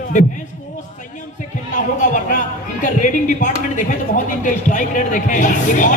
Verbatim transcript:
Defence को संयम से खेलना होगा, वरना इनका रेडिंग डिपार्टमेंट देखें तो बहुत इनका स्ट्राइक रेट देखें।